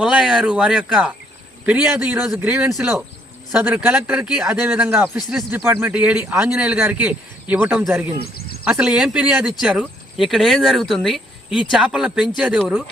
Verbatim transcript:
పుల్లయ్య గారు వారి యొక్క ఫిర్యాదు ఈరోజు గ్రీవెన్స్లో సదరు కలెక్టర్కి అదేవిధంగా ఫిషరీస్ డిపార్ట్మెంట్ ఏడీ ఆంజనేయులు గారికి ఇవ్వటం జరిగింది. అసలు ఏం ఫిర్యాదు ఇచ్చారు, ఇక్కడ ఏం జరుగుతుంది, ఈ చేపలను పెంచేది ఎవరు,